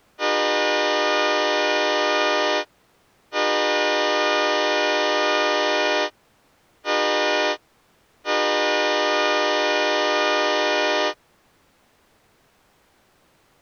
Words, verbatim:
(no speech)